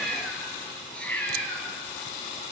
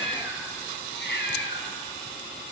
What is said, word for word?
(no speech)